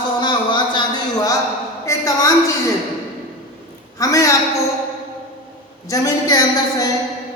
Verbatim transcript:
सोना हुआ, चांदी हुआ, ये तमाम चीज़ें हमें आपको ज़मीन के अंदर से